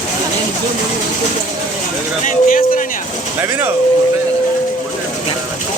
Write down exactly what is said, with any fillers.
Naveen